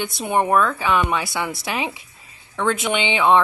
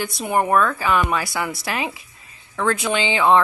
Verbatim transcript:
Did some more work on my son's tank. Originally, our